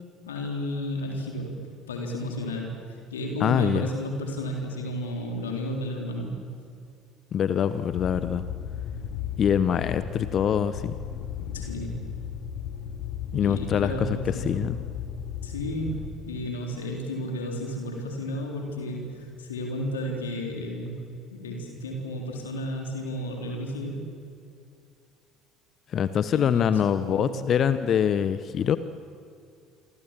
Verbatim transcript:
al, al giro, para que se emocionara. Y ahí como Ah, que ya. aparecen los personajes así como los amigos del hermano. Verdad, pues, verdad, verdad. Y el maestro y todo, así. Sí, Y nos y muestra las cosas que claro, hacían. sí, y no sé, el tipo quedó así súper fascinado porque se dio cuenta de que existían como personas así como re brígidas. Entonces los nanobots eran de Hiro.